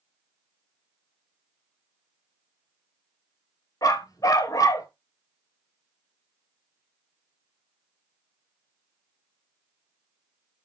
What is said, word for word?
(no speech)